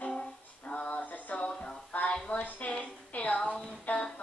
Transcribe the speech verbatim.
Sto så solo palmo stesso e non